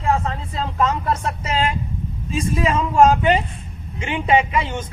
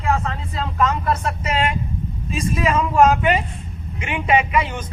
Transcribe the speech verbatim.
आसानी से हम काम कर सकते हैं, इसलिए हम वहाँ पे ग्रीन टैग का यूज